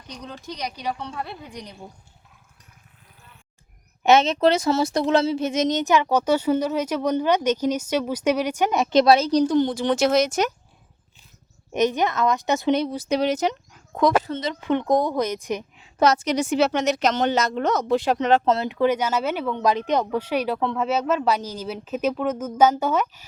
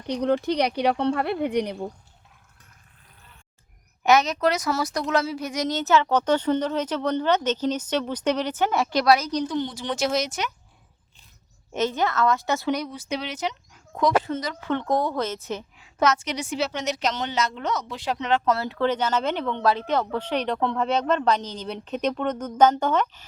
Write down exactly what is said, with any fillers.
বাকিগুলো ঠিক একই রকমভাবে ভেজে নেব। এক এক করে সমস্তগুলো আমি ভেজে নিয়েছি। আর কত সুন্দর হয়েছে বন্ধুরা, দেখে নিশ্চয়ই বুঝতে পেরেছেন, একেবারেই কিন্তু মুচমুচে হয়েছে। এই যে আওয়াজটা শুনেই বুঝতে পেরেছেন, খুব সুন্দর ফুলকোও হয়েছে। তো আজকের রেসিপি আপনাদের কেমন লাগলো অবশ্যই আপনারা কমেন্ট করে জানাবেন এবং বাড়িতে অবশ্যই এরকমভাবে একবার বানিয়ে নেবেন, খেতে পুরো দুর্দান্ত হয়।